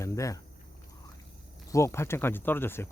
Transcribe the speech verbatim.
근데 구억 팔천까지 떨어졌어요.